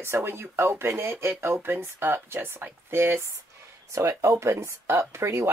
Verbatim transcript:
So when you open it, it opens up just like this. So it opens up pretty wide.